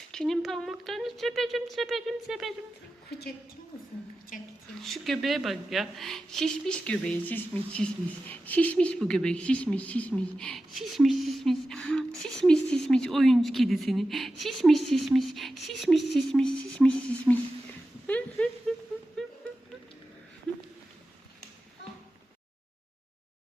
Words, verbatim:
Çiğnin parmaklarını seperim seperim seperim. Kucakçı mısın? Kucakçı. Şu göbeğe bak ya. Şişmiş göbeği. Şişmiş şişmiş. Şişmiş bu göbek. Şişmiş şişmiş. Şişmiş şişmiş. Şişmiş şişmiş oyuncu kedisini. Şişmiş şişmiş. Şişmiş şişmiş. Şişmiş şişmiş.